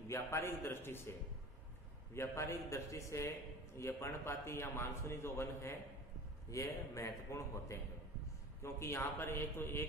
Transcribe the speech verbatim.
व्यापारिक दृष्टि से व्यापारिक दृष्टि से ये पर्णपाती या मानसूनी जो वन है ये महत्वपूर्ण होते हैं, क्योंकि यहाँ पर एक तो एक